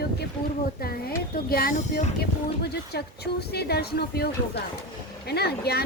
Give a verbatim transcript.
उपयोग के पूर्व होता है, तो ज्ञान उपयोग के पूर्व जो चक्षु से दर्शन उपयोग होगा, है ना, ज्ञान